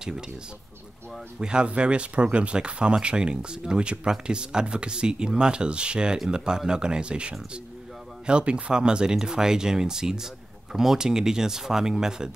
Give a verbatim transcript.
activities. We have various programs like farmer trainings in which we practice advocacy in matters shared in the partner organizations, helping farmers identify genuine seeds, promoting indigenous farming methods,